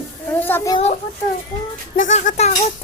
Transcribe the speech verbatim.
Ano sabi mo? Nakakatakot.